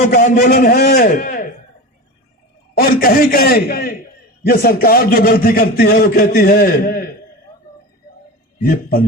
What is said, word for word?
का आंदोलन है और कहीं कहीं ये सरकार जो गलती करती है वो कहती है ये